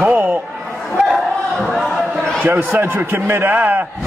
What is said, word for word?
Four. Joe Cedric in mid-air.